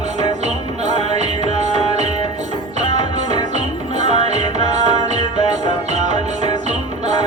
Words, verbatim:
(no speech)